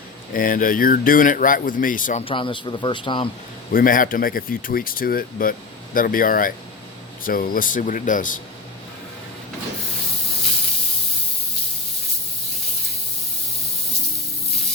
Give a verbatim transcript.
and uh, you're doing it right with me. So I'm trying this for the first time. We may have to make a few tweaks to it, but that'll be all right. So let's see what it does.